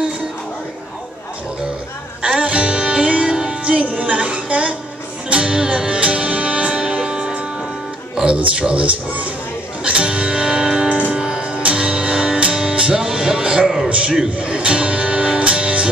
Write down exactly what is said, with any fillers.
I'm building my castle up. Alright, let's try this. So, oh shoot.